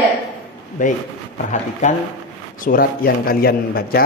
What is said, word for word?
Baik, perhatikan surat yang kalian baca.